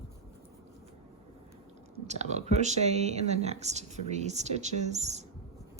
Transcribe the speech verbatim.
Double crochet in the next three stitches.